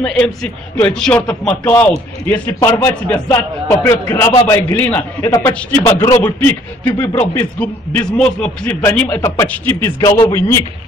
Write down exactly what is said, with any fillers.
эм си, то это чертов Маклауд. Если порвать себе зад, попрет кровавая глина. Это почти багровый пик. Ты выбрал безгу... безмозглый псевдоним, это почти безголовый ник.